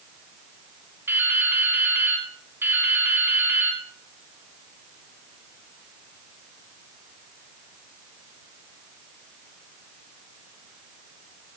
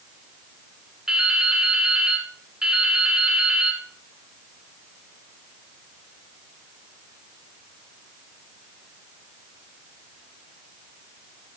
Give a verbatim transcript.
(no speech)